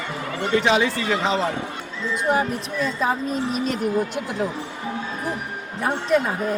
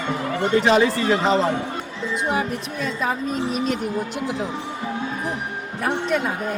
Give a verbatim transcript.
ဘယ်တေချာလေးစီစဉ်ထားပါလဲဒီချွာဒီချွာရဲ့တာမီးနည်းနည်းတွေကိုချစ်တယ်လို့နောက်တက်လာတဲ့